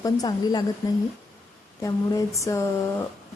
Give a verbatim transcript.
पण चांगली लागत नाही, त्यामुळेच